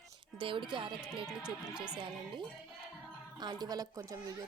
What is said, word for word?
దేవుడికి ఆరతి ప్లేట్ని చూపించేసేయాలండి. ఆంటీ వాళ్ళకి కొంచెం వీడియో